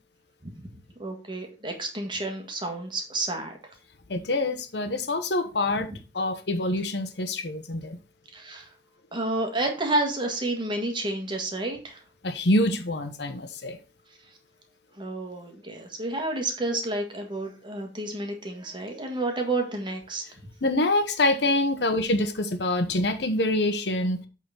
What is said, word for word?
Okay, the extinction sounds sad. It is, but it's also part of evolution's history, isn't it? Uh, Earth has uh, seen many changes, right? A huge ones, I must say. Oh, yes. We have discussed like about uh, these many things, right? And what about the next? The next, I think uh, we should discuss about genetic variation.